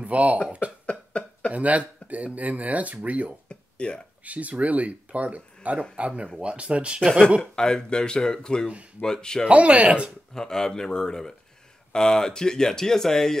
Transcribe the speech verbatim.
involved, and that and, and that's real. Yeah, she's really part of. I don't. I've never watched that show. I have no show, clue what show. Homeland. I've never heard of it. Uh, T, yeah, T S A